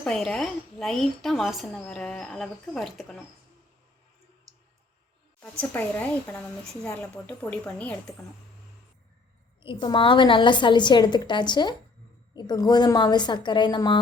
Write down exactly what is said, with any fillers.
பயிரை லைட்டாக வாசனை வர அளவுக்கு வறுத்துக்கணும். பச்சை பயிரை இப்போ நம்ம மிக்ஸி ஜாரில் போட்டு பொடி பண்ணி எடுத்துக்கணும். இப்போ மாவை நல்லா சலித்து எடுத்துக்கிட்டாச்சு. இப்போ கோதுமை மாவு, சர்க்கரை, இந்த மாவு